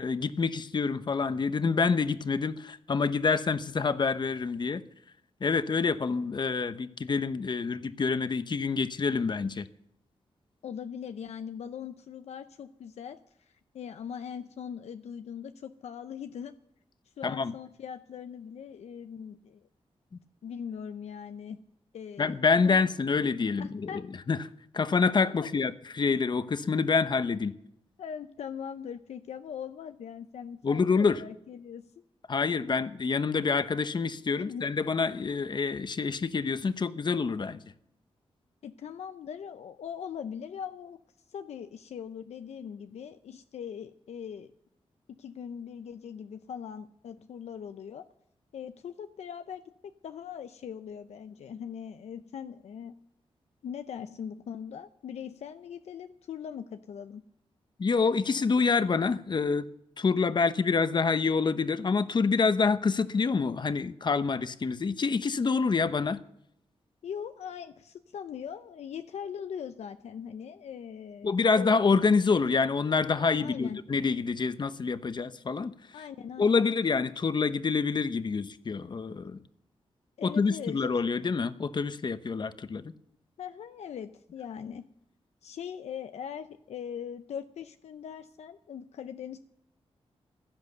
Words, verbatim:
e, gitmek istiyorum falan diye. Dedim ben de gitmedim ama gidersem size haber veririm diye. Evet öyle yapalım. E, bir gidelim e, Ürgüp Göreme'de iki gün geçirelim bence. Olabilir yani balon turu var çok güzel. E, ama en son e, duyduğumda çok pahalıydı. Şu an Tamam. son fiyatlarını bile e, bilmiyorum yani. E, Ben, bendensin öyle diyelim. Kafana takma fiyat şeyleri o kısmını ben halledeyim. evet, tamamdır peki ama olmaz yani sen Olur misafir olur. olarak geliyorsun. Hayır ben yanımda bir arkadaşımı istiyorum. Sen de bana e, e, şey eşlik ediyorsun. Çok güzel olur bence. E, tamamdır o, o olabilir ya o kısa bir şey olur dediğim gibi işte e, iki gün bir gece gibi falan e, turlar oluyor. E, turla beraber gitmek daha şey oluyor bence. Hani e, sen e, ne dersin bu konuda? Bireysel mi gidelim, turla mı katılalım? Yo ikisi de uyar bana. Ee, turla belki biraz daha iyi olabilir ama tur biraz daha kısıtlıyor mu hani kalma riskimizi? İki, ikisi de olur ya bana. Yok, ay, kısıtlamıyor. E, Yeterli oluyor zaten hani. E, O biraz daha organize olur. Yani onlar daha iyi biliyordur. aynen, Nereye gideceğiz, nasıl yapacağız falan. aynen, aynen. Olabilir yani turla gidilebilir gibi gözüküyor. Ee, Evet, otobüs evet. turları oluyor değil mi? Otobüsle yapıyorlar turları. Hı hı, evet yani. Şey e, eğer e, dört beş gün dersen e, Karadeniz